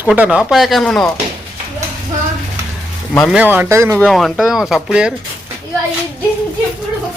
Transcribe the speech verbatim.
కుంటానా పాయకాయలు mummy ఏమో అంటది నువ్వేమో అంటావేమో సప్పుడు